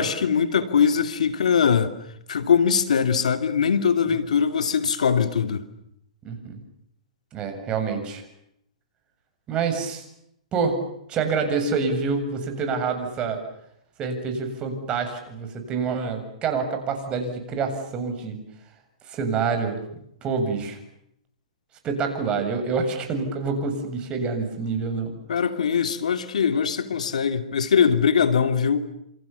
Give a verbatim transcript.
Acho que muita coisa fica, fica como mistério, sabe? Nem toda aventura você descobre tudo. Uhum. É, realmente. Mas, pô, te agradeço aí, viu? Você ter narrado essa, esse R P G fantástico. Você tem uma, cara, uma capacidade de criação de cenário. Pô, bicho, espetacular. Eu, eu acho que eu nunca vou conseguir chegar nesse nível, não. Para com isso, lógico que, lógico que você consegue. Mas, querido, brigadão, viu?